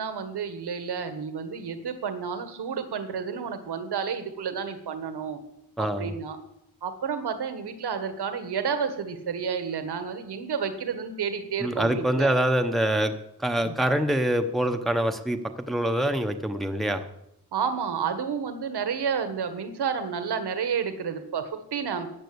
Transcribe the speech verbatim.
தான் வந்து இல்ல, இல்ல நீ வந்து எது பண்ணாலும் சூடு பண்றதுன்னு உனக்கு வந்தாலே இதுக்குள்ள தான் நீ பண்ணணும் ஆ. அப்டின்னா. அப்புறம் பார்த்தா எங்க வீட்ல அதற்கான இட வசதி சரியா இல்ல. நாங்க வந்து எங்க வைக்கிறதுன்னு தேடிக்கிட்டே ம். இருப்போம் அதுக்கு வந்து ஃப்ரிட்ஜ. அதாவது அந்த க கரண்ட் போறதுக்கான வசதி பக்கத்துல உள்ளத தான் நீங்க வைக்க முடியும் இல்லையா? ஆமா. அதுவும் வந்து நெறைய இந்த மின்சாரம் நல்லா நெறைய எடுக்கிறது. இப்ப பதினைந்து ஆம்ப்